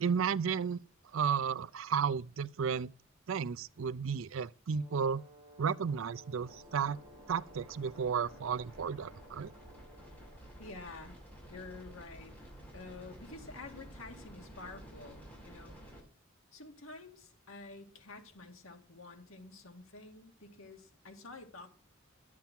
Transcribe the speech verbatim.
Imagine uh, how different things would be if people recognize those ta- tactics before falling for them, right? Yeah, you're right. Uh, because advertising is powerful, you know. Sometimes I catch myself wanting something because I saw it up